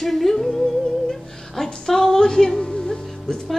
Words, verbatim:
I'd follow him with my